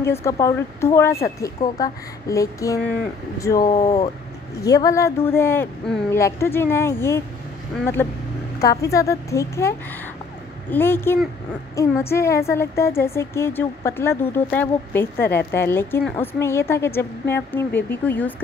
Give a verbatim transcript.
उसका पाउडर थोड़ा सा थिक होगा, लेकिन जो ये वाला दूध है लैक्टोजेन है, ये मतलब काफ़ी ज़्यादा थिक है, लेकिन मुझे ऐसा लगता है जैसे कि जो पतला दूध होता है वो बेहतर रहता है। लेकिन उसमें ये था कि जब मैं अपनी बेबी को यूज़